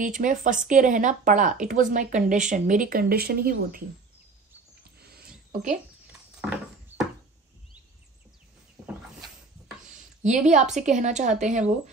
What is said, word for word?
बीच में फंस के रहना पड़ा, इट वॉज माई कंडीशन, मेरी कंडीशन ही वो थी। Okay okay? ये भी आपसे कहना चाहते हैं वो